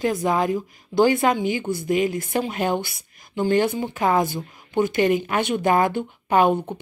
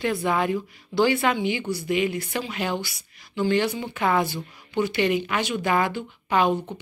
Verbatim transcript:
Tesário, dois amigos dele são réus, no mesmo caso, por terem ajudado Paulo